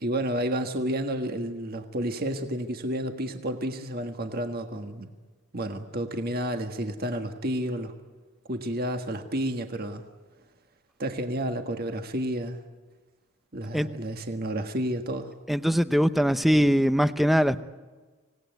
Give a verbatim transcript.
Y bueno, ahí van subiendo, el- el- los policías eso tienen que ir subiendo piso por piso y se van encontrando con, bueno, todos criminales, así que están a los tiros, los cuchillazos, las piñas, pero está genial la coreografía, la, En- la escenografía, todo. entonces te gustan así más que nada las